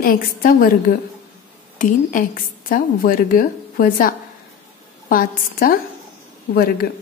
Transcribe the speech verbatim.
X चा वर्ग, तीन एक्स चा वर्ग वजा पाच चा वर्ग.